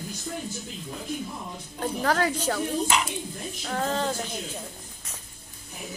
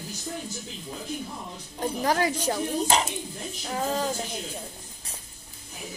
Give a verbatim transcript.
Another jelly? Uh, the head jelly.